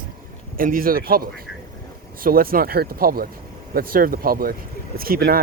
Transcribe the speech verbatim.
And these are the public. So let's not hurt the public. Let's serve the public. Let's keep an eye